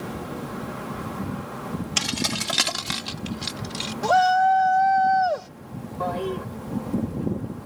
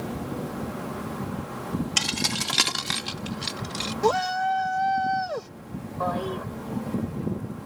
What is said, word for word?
Woo! Boy.